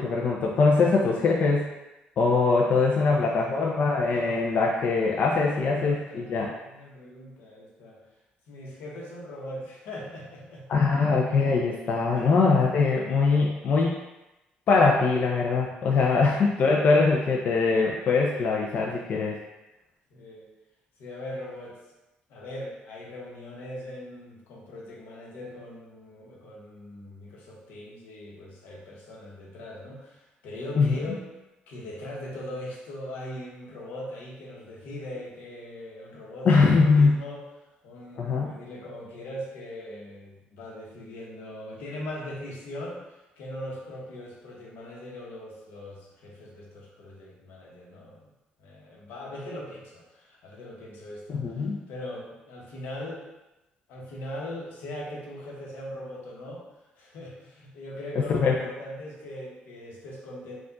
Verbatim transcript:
Te pregunto, ¿conoces a tus jefes? ¿O todo es una plataforma en la que haces y haces y ya? Buena pregunta esta. Mis jefes son robots. Ah, ok, ahí está. No, dale, muy, muy para ti, la verdad. O sea, tú, tú eres el que te puedes esclavizar si quieres. Sí, sí, a ver, robots. A ver, hay reuniones en, con Project Manager, con, con Microsoft Teams y pues hay personas detrás, ¿no? Pero yo Ujú. creo que detrás de todo esto hay un robot ahí que nos decide, que un robot, un algoritmo, un, Ajá. dile como quieras, que va decidiendo, tiene más decisión que no los propios Project Manager o los, los jefes de estos Project Manager, ¿no? Eh, va- a veces lo pienso. A veces lo pienso esto. Ujú. Pero al final, al final, sea que tu jefe sea un robot o no, yo creo que Es lo tu jefe. importante es que, que estés contento